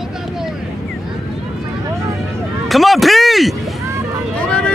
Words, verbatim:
Come on, P!